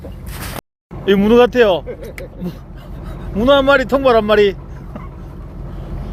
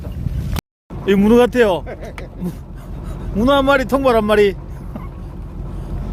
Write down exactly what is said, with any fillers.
이 문어 같아요. 문어 한 마리, 통발 한 마리.